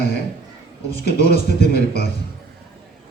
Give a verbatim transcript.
है, उसके दो रास्ते थे मेरे पास।